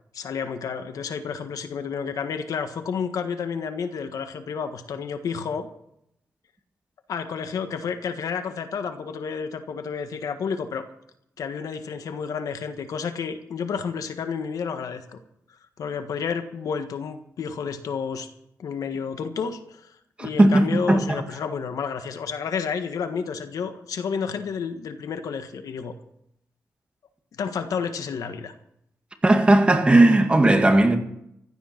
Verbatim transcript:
salía muy caro. Entonces ahí, por ejemplo, sí que me tuvieron que cambiar. Y claro, fue como un cambio también de ambiente del colegio privado, pues todo niño pijo, al colegio, que fue que al final era concertado, tampoco te voy, tampoco te voy a decir que era público, pero que había una diferencia muy grande de gente, cosa que yo, por ejemplo, ese cambio en mi vida lo agradezco. Porque podría haber vuelto un pijo de estos medio tontos y en cambio soy una persona muy normal, gracias, o sea, gracias a ellos, yo lo admito. O sea, yo sigo viendo gente del, del primer colegio y digo, te han faltado leches en la vida. Hombre, también